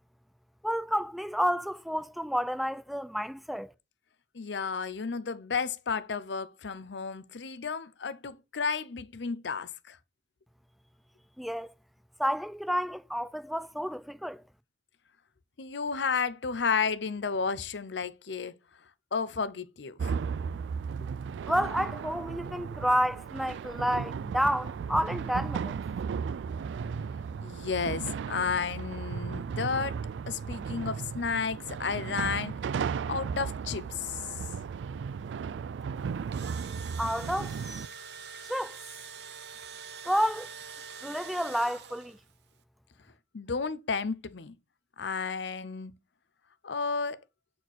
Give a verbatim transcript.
Well, companies also forced to modernize their mindset. Yeah, you know, the best part of work from home freedom uh, to cry between tasks. Yes, silent crying in office was so difficult. You had to hide in the washroom like a, a fugitive. Well, at home you can cry, snack, lie down all in ten minutes. Yes, and that speaking of snacks, I ran out of chips. Out of chips. Well, live your life fully. Don't tempt me. And uh,